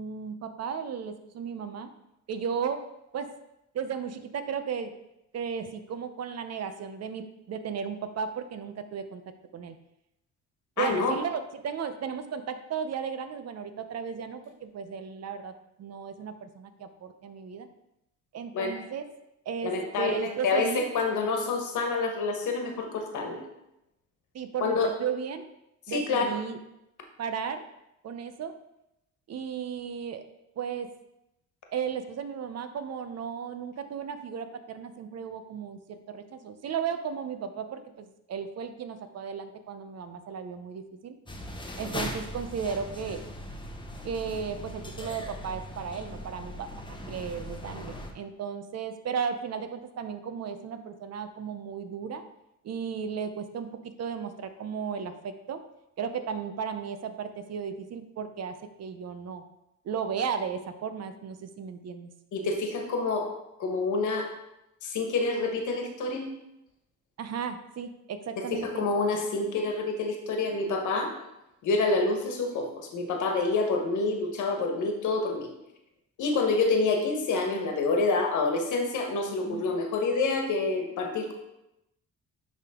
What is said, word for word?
un papá, el esposo de mi mamá, que yo, pues, desde muy chiquita creo que crecí como con la negación de, mi, de tener un papá porque nunca tuve contacto con él. Ah, ¿no? Sí, sí tengo, tenemos contacto día de grandes, bueno, ahorita otra vez ya no, porque pues él, la verdad, no es una persona que aporte a mi vida. Entonces, bueno, este, lamentablemente, pues, a veces cuando no son sanas las relaciones, mejor cortarlas. Sí, por cuando... lo propio bien, sí, claro, parar con eso. Y pues el esposo de mi mamá, como no, nunca tuve una figura paterna, siempre hubo como un cierto rechazo. Sí lo veo como mi papá porque pues él fue el quien nos sacó adelante cuando mi mamá se la vio muy difícil. Entonces considero que, que pues el título de papá es para él, no para mi papá, que es de sangre. Entonces, pero al final de cuentas también como es una persona como muy dura y le cuesta un poquito demostrar como el afecto, creo que también para mí esa parte ha sido difícil porque hace que yo no lo vea de esa forma, no sé si me entiendes. ¿Y te fijas como, como una, sin querer repite la historia? Ajá, sí, exactamente. ¿Te fijas como una sin querer repite la historia? Mi papá, yo era la luz de sus ojos, mi papá veía por mí, luchaba por mí, todo por mí. Y cuando yo tenía quince años, la peor edad, adolescencia, no se le ocurrió mejor idea que partir